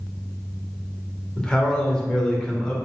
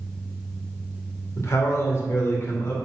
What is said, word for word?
The power lines merely come up